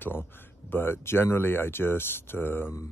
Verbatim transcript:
but generally I just um,